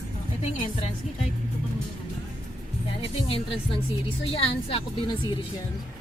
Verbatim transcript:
Ito yung entrance. Kahit ito pa naman. Yan, ito yung entrance ng series. So yan, sakop din ng series yan.